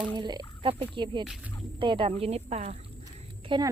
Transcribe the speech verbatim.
นี่แหละกลับไปเก็บเห็ดแต่ดำอยู่ในป่าแค่นั้น